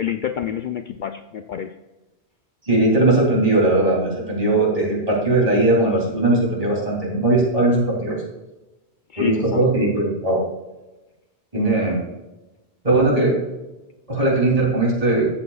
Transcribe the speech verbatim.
El Inter también es un equipazo, me parece. Sí, el Inter me ha sorprendido, la verdad, me ha sorprendido desde el partido de la ida con el Barcelona, me sorprendió bastante. No había estado en esos partidos, lo he Sí, visto todos total. y pues, wow. Tiene, lo bueno que, ojalá que el Inter con este